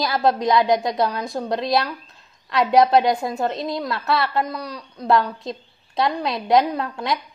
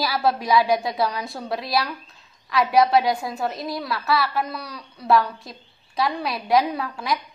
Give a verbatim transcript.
Apabila ada tegangan sumber yang ada pada sensor ini, maka akan membangkitkan medan magnet